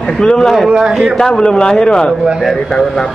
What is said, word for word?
Belum lahir. Kita belum lahir, Bang. Dari tahun